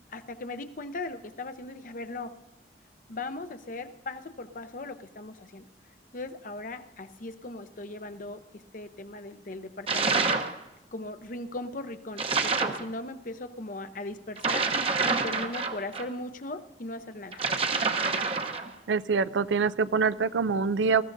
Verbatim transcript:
hasta que me di cuenta de lo que estaba haciendo y dije, a ver, no, vamos a hacer paso por paso lo que estamos haciendo. Entonces, ahora así es como estoy llevando este tema de, del departamento, como rincón por rincón, porque si no me empiezo como a, a dispersar y termino por hacer mucho y no hacer nada. Es cierto, tienes que ponerte como un día